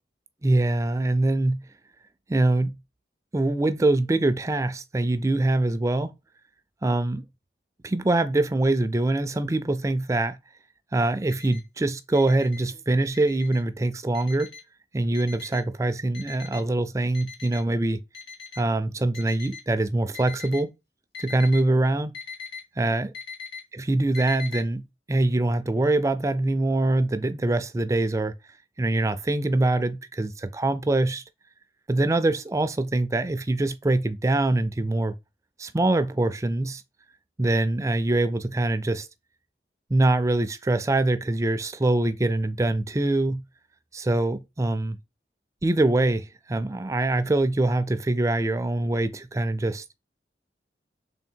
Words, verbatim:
Yeah, and then, you know, w with those bigger tasks that you do have as well, um, people have different ways of doing it. Some people think that, uh, if you just go ahead and just finish it, even if it takes longer, and you end up sacrificing a a little thing, you know, maybe, um, something that you that is more flexible to kinda move around, uh, if you do that, then, hey, you don't have to worry about that anymore. The d the rest of the days are, you know, you're not thinking about it because it's accomplished. But then others also think that if you just break it down into more smaller portions, then, uh, you're able to kinda just not really stress either because 'cause you're slowly getting it done too. So, um, either way, um, I I feel like you'll have to figure out your own way to kinda just